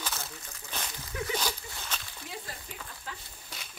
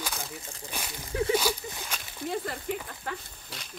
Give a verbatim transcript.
Sarjeta por aquí. Mi sarjeta está.